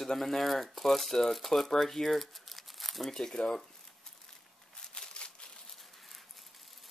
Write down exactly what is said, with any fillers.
them in there, plus the clip right here. Let me take it out.